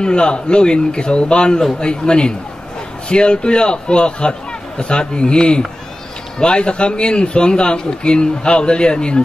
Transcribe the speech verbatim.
la loin ki so ban lo ai manin sial tuya kwa khat kasat ding hi vai ta kham in suang dang ukin haw da lian in